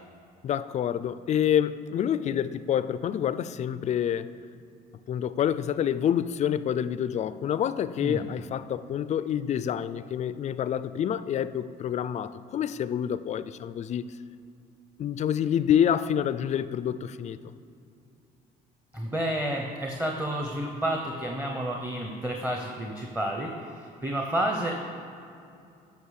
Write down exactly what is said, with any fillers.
D'accordo. Ehm, volevo chiederti poi per quanto riguarda sempre, appunto, quello che è stata l'evoluzione poi del videogioco, una volta che Mh. hai fatto appunto il design che mi mi hai parlato prima e hai pro programmato, come si è evoluta poi, diciamo così mhmm, diciamo così, l'idea fino a raggiungere il prodotto finito? Beh, è stato sviluppato, chiamiamolo, in tre fasi principali. Prima fase